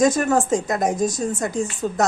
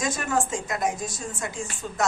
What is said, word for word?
digestion असते त्या डायजेशनसाठी सुद्धा